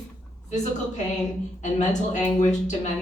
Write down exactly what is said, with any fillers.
physical pain, and mental anguish to many